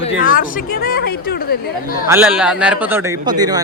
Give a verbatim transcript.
അല്ലല്ല നേരപ്പത്തോട്ട് ഇപ്പൊ തീരുമാനം